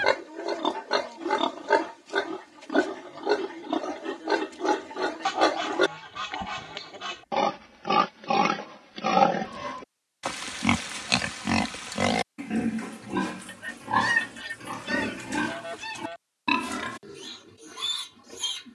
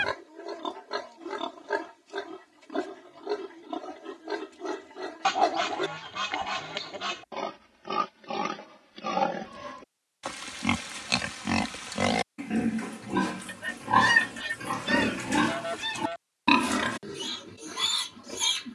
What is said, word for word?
(no speech)